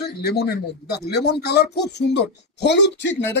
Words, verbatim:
লেমনের মধ্যে। দেখ lemon colour খুব সুন্দর, হলুদ ঠিক না, এটা